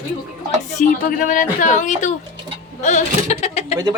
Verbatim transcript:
Sipag naman ang taong ito. Pwede ba